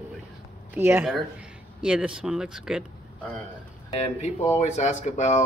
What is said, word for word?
Yeah. Better? Yeah, this one looks good. All right. And people always ask about